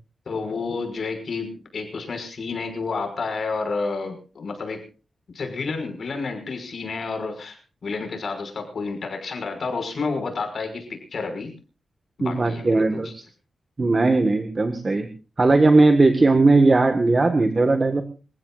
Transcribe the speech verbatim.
तो वो जो है कि एक उसमें सीन है कि वो आता है और अ, मतलब एक जैसे विलन विलन एंट्री सीन है और विलन के साथ उसका कोई इंटरेक्शन रहता है और उसमें वो बताता है कि पिक्चर अभी बाकी है बाकी मेरे है। दोस्त। नहीं नहीं, एकदम सही। हालांकि हमने ये देखी, हमें याद याद नहीं थे वाला डायलॉग।